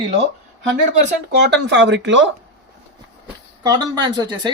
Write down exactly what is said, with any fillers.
Hundred percent cotton ఫ్యాబ్రిక్లో cotton pants వచ్చేసాయి.